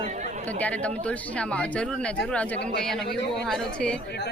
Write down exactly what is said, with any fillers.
તો ત્યારે તમે તુલસીશ્યામમાં જરૂર ને જરૂર આવજો, કેમ કે અહીંયાનો વ્યૂ બહુ સારો છે।